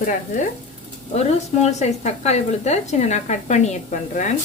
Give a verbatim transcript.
பிறகு ஒரு small size தக்காளி பழத்தை சின்ன நான் கட் பண்ணி ஆட் பண்ணுறேன்.